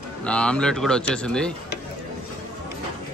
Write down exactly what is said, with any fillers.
నా ఆమ్లెట్ కూడా వచ్చేసింది.